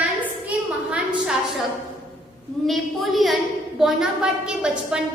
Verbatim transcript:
France के महान शासक नेपोलियन बोनापार्ट के बचपन